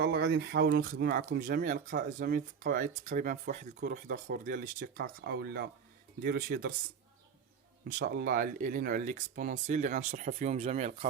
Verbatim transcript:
ان شاء الله غادي نحاولوا نخدموا معكم جميع الق... جميع القواعد تقريبا في واحد الكور واحد اخر ديال الاشتقاق، او لا نديروا شي درس ان شاء الله على الالين وعلى الاكسبونونسيال اللي غنشرحوا فيهم جميع القواعد.